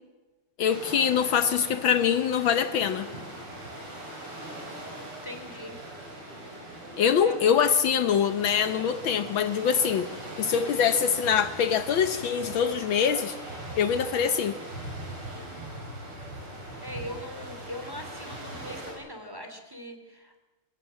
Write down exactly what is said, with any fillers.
Eu que não faço isso porque pra mim não vale a pena. Entendi. Eu não, eu assino, né, no meu tempo, mas digo assim, que se eu quisesse assinar, pegar todas as skins todos os meses, eu ainda faria assim. É, eu não, eu não assino todo mês também, não. Eu acho que